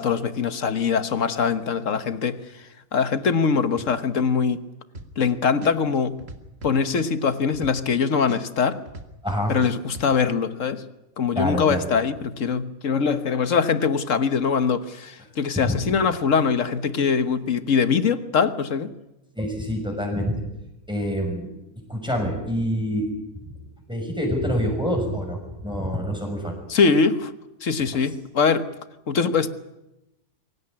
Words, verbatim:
todos los vecinos salir, asomarse a la ventana, a la gente, a la gente muy morbosa, a la gente muy... Le encanta como ponerse en situaciones en las que ellos no van a estar, Ajá. pero les gusta verlo, ¿sabes? Como yo claro, nunca voy a estar ahí, pero quiero, quiero verlo de cerca. Por eso la gente busca vídeos, ¿no? Cuando, yo que sé, asesinan a fulano y la gente quiere, pide vídeo, tal, no sé qué. Sí, sí, sí, totalmente. Eh, escúchame, ¿y me dijiste que te gustan los videojuegos o no? No, no sos muy fan. Sí, sí, sí, sí. A ver, usted pues,